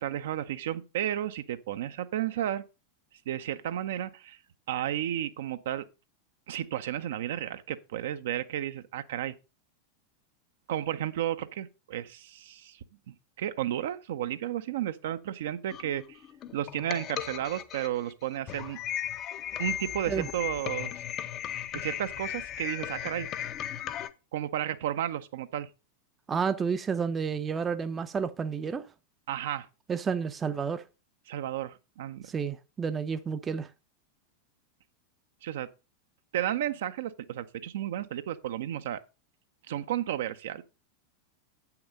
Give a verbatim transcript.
está alejado de la ficción, pero si te pones a pensar, de cierta manera, hay como tal situaciones en la vida real que puedes ver que dices, ah, caray, como por ejemplo, creo que es, ¿qué? Honduras o Bolivia, algo así, donde está el presidente que los tiene encarcelados, pero los pone a hacer un, un tipo de, ciertos, de ciertas cosas que dices, ah, caray, como para reformarlos como tal. Ah, ¿tú dices donde llevaron en masa a los pandilleros? Ajá, Eso en El Salvador. Salvador, anda. Sí, de Nayib Bukele. Sí, o sea, te dan mensaje las películas, o sea, de hecho son muy buenas películas por lo mismo, o sea, son controversial,